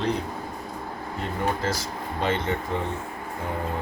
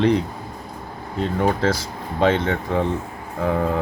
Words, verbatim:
ఈ no test bilateral